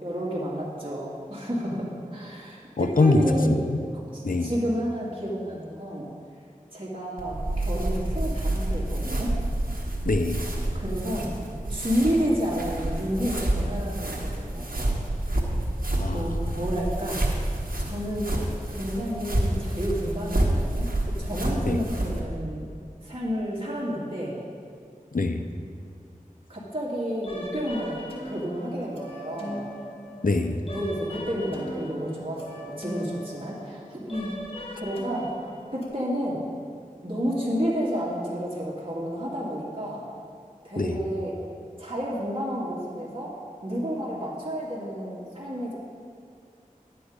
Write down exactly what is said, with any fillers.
여러 개 많았죠. 어떤 게 있었어요? 네. 지금 하나 기억나는 건 제가 결혼을 후 다녔거든요. 네. 그래서 준비되지 않은 일이 전화를 뭐, 뭐랄까 저는 굉장히 자유분방한 정확한 삶을 살았는데 네. 갑자기 육 개월만 결혼을 하게 된 거예요. 네. 그래서 그때는 남편이 너무 좋았어요. 지금도 좋지만. 그래서 그때는 너무 준비되지 않은 뒤로 제가 결혼을 하다 보니까 되게 네. 자유분방한 모습에서 누군가를 맞춰야 되는 삶이